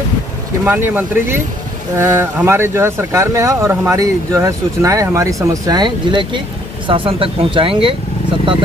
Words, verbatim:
कि माननीय मंत्री जी हमारे जो है सरकार में है और हमारी जो है सूचनाएं, हमारी समस्याएं जिले की शासन तक पहुंचाएंगे, सत्ता